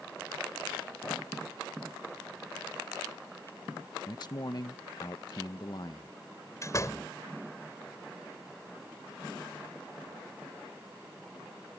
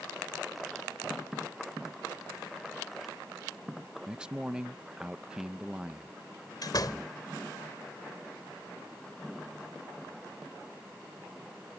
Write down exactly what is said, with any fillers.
Next morning, out came the lion.